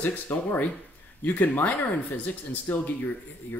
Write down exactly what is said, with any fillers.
Physics, don't worry. You can minor in physics and still get your, your